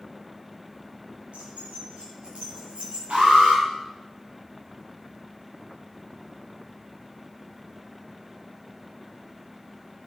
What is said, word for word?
(no speech)